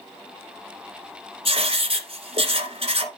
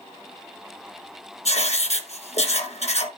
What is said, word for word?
(no speech)